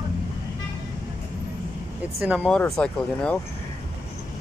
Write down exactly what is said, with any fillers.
It's in a motorcycle, you know?